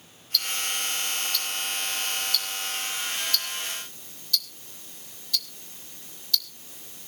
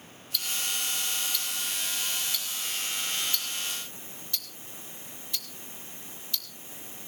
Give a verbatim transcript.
(no speech)